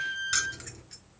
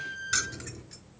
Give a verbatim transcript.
(no speech)